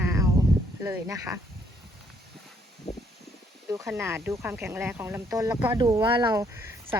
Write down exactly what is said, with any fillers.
เอาเลยนะคะดูขนาดดูความแข็งแรงของลำต้นแล้วก็ดูว่าเราส